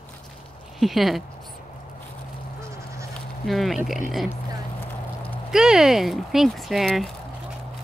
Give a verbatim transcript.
Yes. Oh my goodness. Good! Thanks, Bear.